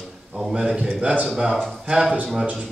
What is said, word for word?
on Medicaid. That's about half as much as